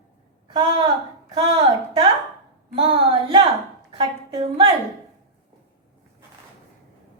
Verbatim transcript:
ख खट मल खटमल।